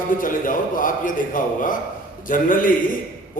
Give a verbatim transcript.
में चले जाओ तो आप ये देखा होगा जनरली